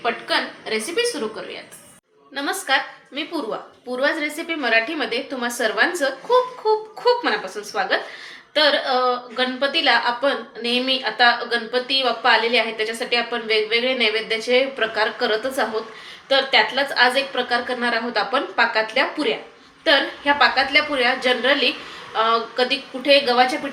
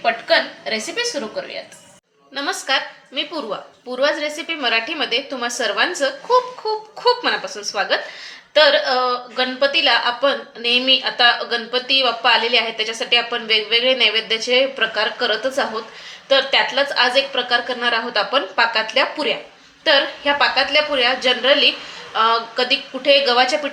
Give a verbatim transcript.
पटकन रेसिपी सुरू करूयात। नमस्कार, मी पूर्वा पूर्वाज रेसिपी मराठीमध्ये तुम्हा सर्वांचं खूप खूप खूप मनापासून स्वागत। तर गणपतीला आपण नेहमी आता गणपती बाप्पा आलेले आहेत त्याच्यासाठी आपण वेगवेगळे नैवेद्याचे प्रकार करतच आहोत। तर त्यातलाच आज एक प्रकार करणार आहोत आपण पाकातल्या पुऱ्या। तर ह्या पाकातल्या पुऱ्या जनरली कधी कुठे गव्हाच्या